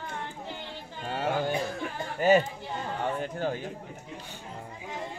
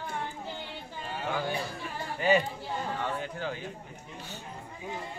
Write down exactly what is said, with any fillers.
Eh,เอาเงินที่เราอยู่